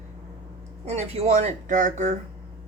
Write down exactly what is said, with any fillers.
And if you want it darker,